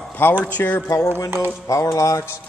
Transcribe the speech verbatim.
Power chair, power windows, power locks,